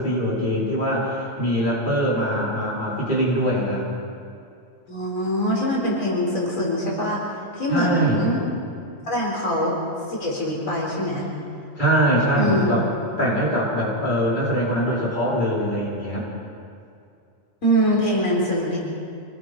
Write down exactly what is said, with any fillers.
ประโยชน์เองที่ว่ามีแรปเปอร์มามามาฟีเจอริงด้วยครับอ๋อที่มันเป็นเพลงซึ้งๆใช่ปะที่เหใช่มือนแสดงเขาเสียชีวิตไปใช่ไหมใช่ใช่อืเหมือนกับมแต่งให้กับแบบเออนักแสดงคนนั้นโดยเฉพาะเลยอะไรอย่างเงี้ยอืมเพลงนั้นซึ้งดิ